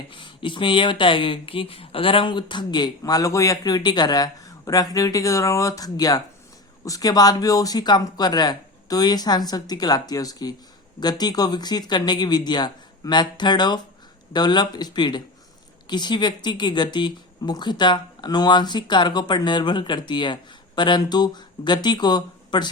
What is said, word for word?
इसमें ये होता है कि अगर हम थक गए, मान लो कोई एक्टिविटी कर रहा है और एक्टिविटी के दौरान वो थक गया, उसके बाद भी वो उसी काम को कर रहा है, तो ये सहन शक्ति कहलाती है उसकी। गति को विकसित करने की विधियां, मेथड ऑफ डेवलप स्पीड। किसी व्यक्ति की गति मुख्यतः आनुवंशिक कारकों पर निर्भर करती है, परंतु गति को